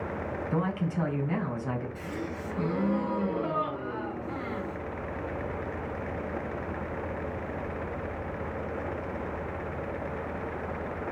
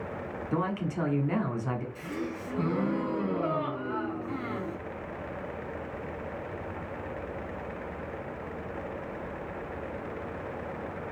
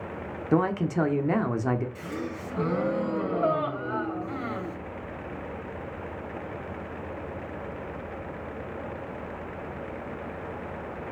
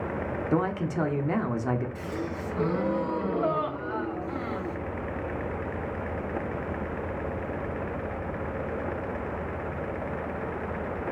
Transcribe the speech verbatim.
All I can tell you now is I did.